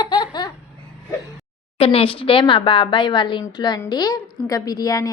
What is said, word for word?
ఇంకా next day మా బాబాయ్ వాళ్ళ ఇంట్లో అండి ఇంకా బిర్యానీ